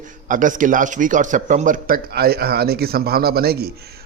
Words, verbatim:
अगस्त के last week और सितंबर तक आने की संभावना बनेगी।